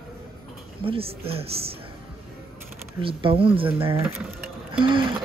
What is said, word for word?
What is this? There's bones in there.